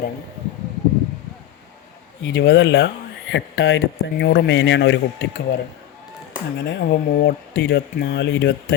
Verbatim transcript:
ഇരുപതല്ല എട്ടായിരത്തഞ്ഞൂറ് മേനയാണ് ഒരു കുട്ടിക്ക് പറയുന്നത്. അങ്ങനെ അപ്പോൾ മൂവട്ട് ഇരുപത്തിനാല് ഇരുപത്തി